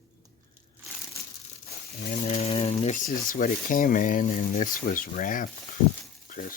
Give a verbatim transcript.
And then this is what it came in, and this was wrapped just